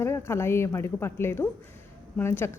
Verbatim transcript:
కళాయి ఏం అడుగు పట్టలేదు. మనం చక్క